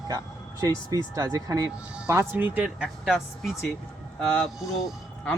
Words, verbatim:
সেই স্পিচটা, যেখানে পাঁচ মিনিটের একটা স্পিচে পুরো